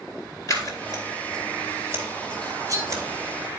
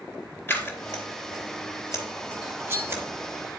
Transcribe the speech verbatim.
(no speech)